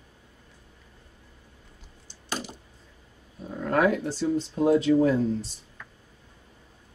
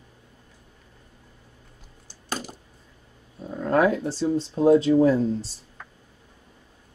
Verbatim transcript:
Alright, let's see if Miss Pileggi wins.